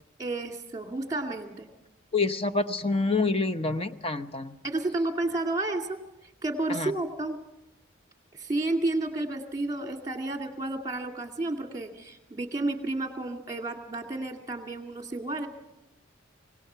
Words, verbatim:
Eso, justamente. Uy, esos zapatos son muy lindos, me encantan. Entonces tengo pensado eso, que por Ajá. cierto, sí entiendo que el vestido estaría adecuado para la ocasión, porque vi que mi prima con- eh, va, va a tener también unos iguales.